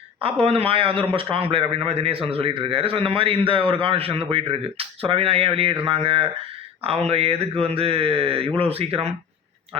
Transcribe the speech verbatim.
அப்போ வந்து மாயா வந்து ரொம்ப ஸ்ட்ராங் பிளேயர் அப்படின்ற மாதிரி தினேஷ் வந்து சொல்லிட்டு இருக்காரு. ஸோ இந்த மாதிரி இந்த ஒரு கான்வர்சேஷன் வந்து போயிட்டு இருக்கு. ஸோ ரவீனா ஏன் வெளியேறினாங்க, அவங்க எதுக்கு வந்து இவ்வளோ சீக்கிரம்